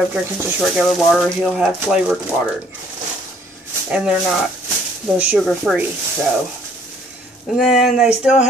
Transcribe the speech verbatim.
drinking just regular water, he'll have flavored water. And they're not, they're sugar free. So, and then they still have